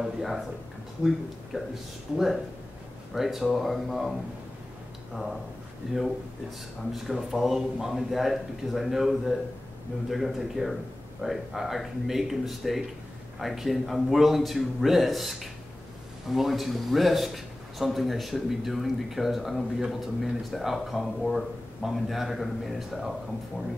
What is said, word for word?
the athlete completely, got you split, right? So I'm, um, uh, you know, it's I'm just gonna follow mom and dad because I know that you know they're gonna take care of me, right? I, I can make a mistake. I can. I'm willing to risk. I'm willing to risk something I shouldn't be doing because I'm gonna be able to manage the outcome, or mom and dad are gonna manage the outcome for me.